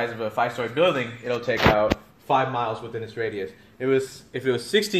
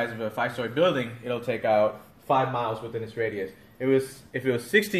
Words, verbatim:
of a five-story building, it'll take out five miles within its radius. It was, if it was sixty